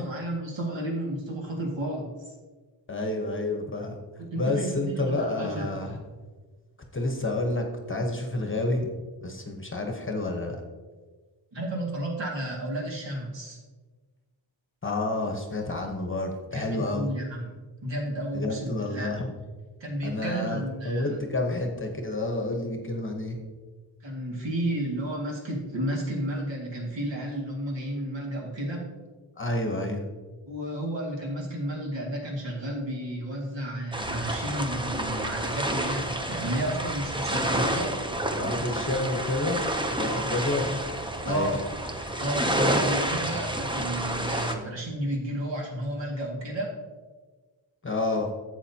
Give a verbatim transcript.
مع ان مصطفى غريب من مصطفى خاطر خالص. ايوه ايوه فاهم. انت بس انت بتحب بقى، باشا. كنت لسه اقول لك كنت عايز اشوف الغاوي، بس مش عارف حلو ولا لا. عارف انا اتفرجت على اولاد الشمس. اه سمعت عنه برضه، ده حلو جامد قوي قوي. يا عم، جامد قوي بجد اقسم بالله. والله. كان بيتكلم انا عن، فوتت كام حته كده، اه قول لي بيتكلم عن ايه. كان في اللي هو ماسك ماسك الملجأ اللي كان فيه العيال اللي هم جايين من الملجأ وكده. ايوه ايوه. وهو اللي كان ماسك الملجأ ده كان شغال بيوزع براشيم وعلاجات اللي هي اللي هي اصلا مش مسيطرة. برشام وكده وكده. ايوه. اه. اه فهو كده كان البراشيم دي بتجيله هو عشان هو ملجأ وكده. اه